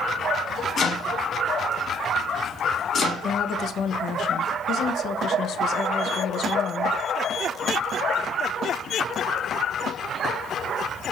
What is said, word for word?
They all but this one punishment. Isn't selfishness was ever as great as wrong?